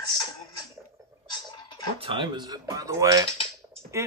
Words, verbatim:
What time is it, by the way?